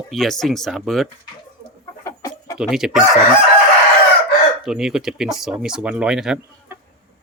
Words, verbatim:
เบียร์ซิ่งสามเบิร์ดตัวนี้จะเป็นสองตัวนี้ก็จะเป็นสองมีสุวรรณร้อยนะครับ